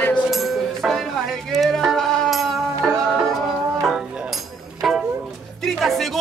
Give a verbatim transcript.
trinta segundos.